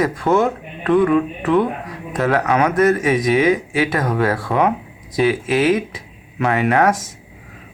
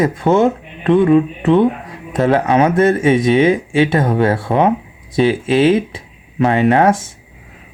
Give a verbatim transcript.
four two root two, তাহলে আমাদের এই যে এটা হবে এখন যে এইট মাইনাস